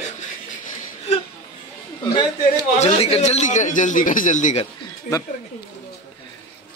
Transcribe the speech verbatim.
मैं तेरे जल्दी कर जल्दी कर जल्दी कर जल्दी कर मैं